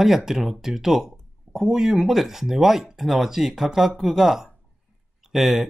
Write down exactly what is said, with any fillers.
何やってるのっていうと、こういうモデルですね。Y、すなわち価格が、え